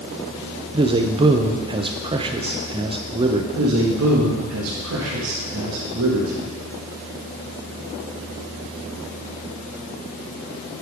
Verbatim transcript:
It is a boon as precious as liberty. It is a boon as precious as liberty.